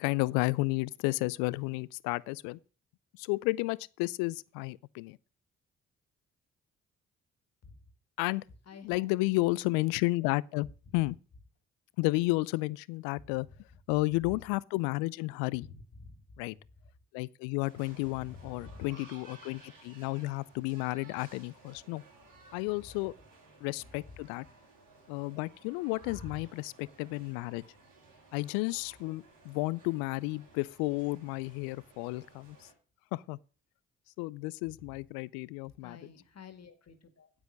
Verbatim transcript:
kind of guy who needs this as well, who needs that as well. So pretty much this is my opinion. And I like the way you also mentioned that uh, hmm, the way you also mentioned that uh, uh, you don't have to marriage in hurry, right? Like you are twenty-one or twenty-two or twenty-three, now you have to be married at any cost. No, I also respect to that. Uh, but you know what is my perspective in marriage? I just w- want to marry before my hair fall comes. So this is my criteria of I marriage. highly agree to that.